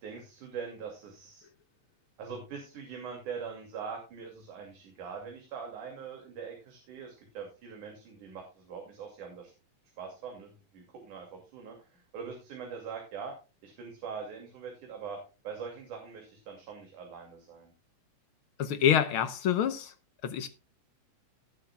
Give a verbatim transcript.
denkst du denn, dass es, also bist du jemand, der dann sagt, mir ist es eigentlich egal, wenn ich da alleine in der Ecke stehe? Es gibt ja viele Menschen, denen macht das überhaupt nichts aus, die haben da Spaß dran, ne? Die gucken da einfach zu, ne? Oder bist du jemand, der sagt, ja, ich bin zwar sehr introvertiert, aber bei solchen Sachen möchte ich dann schon nicht alleine sein? Also eher Ersteres. Also ich